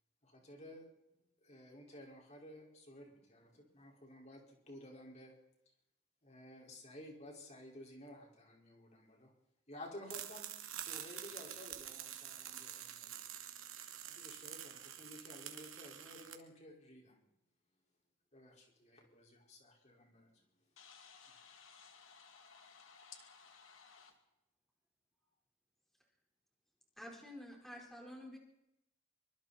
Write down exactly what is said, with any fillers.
بخاطر اون ترن آخر سهیل بود. البته من خودم باید دو دادم به سعید، باید سعید و زینا رو حتی می آوردم بالا، یا حتی می‌خواستم سهیل رو جلسه بگیرم اشتباه کردم، گفتم یکی از این یکی از این رو دارم که ریدم. ببخشید دیگه این بازی ها سخت کردم براتون. افشین ارسلان رو بگیر.